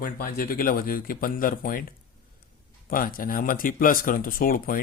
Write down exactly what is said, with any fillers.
point પાંચ જેટલું કેટલા વધ્યું કે પંદર પોઈન્ટ પાંચ અને આમાંથી પ્લસ કરો તો સોળ પોઈન્ટ